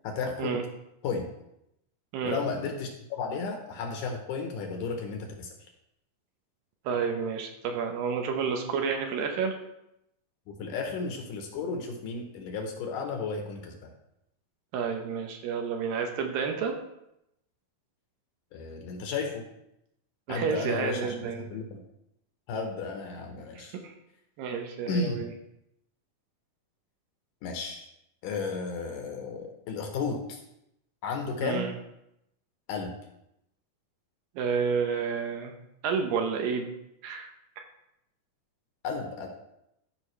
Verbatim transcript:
هتاخد بوينت، ولو ما قدرتش تجاوب عليها محدش هياخد بوينت، وهيبقى دورك ان انت تتسال. طيب ماشي اتفقنا، هو نشوف السكور يعني في الآخر. وفي الاخر نشوف السكور، ونشوف مين اللي جاب سكور اعلى هو هيكون كسبان. طيب ماشي يلا بينا، عايز تبدأ أنت؟ آه، اللي انت شايفه. هبدا ماشي انا يا عايز باشا عشان نبدأ أنت. اسهل. هبدا انا يا عم، ماشي. ماشي يلا بينا. ماشي. آه الاخطبوط عنده مم. كام قلب؟ أه... قلب ولا إيه؟ قلب قلب.